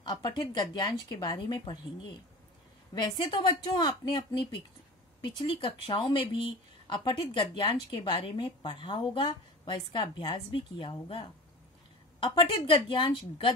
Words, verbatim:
अपठित गद्यांश के बारे में पढ़ेंगे। वैसे तो बच्चों आपने अपनी पिछली कक्षाओं में भी अपठित गद्यांश के बारे में पढ़ा होगा व इसका अभ्यास भी किया होगा। अपठित गद्यांश गद्य